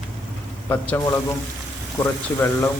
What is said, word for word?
പച്ചമുളകും കുറച്ച് വെള്ളവും